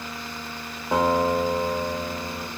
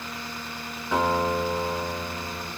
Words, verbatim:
(no speech)